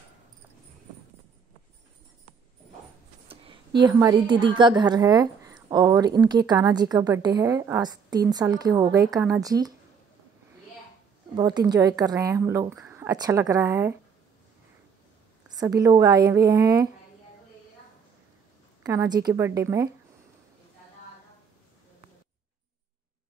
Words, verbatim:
ये हमारी दीदी का घर है और इनके कान्हा जी का बर्थडे है। आज तीन साल के हो गए कान्हा जी। बहुत इंजॉय कर रहे हैं हम लोग, अच्छा लग रहा है। सभी लोग आए हुए हैं कान्हा जी के बर्थडे में।